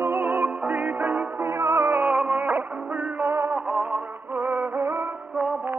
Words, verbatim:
Tutti pensiamo